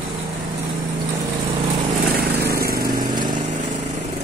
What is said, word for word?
(no speech)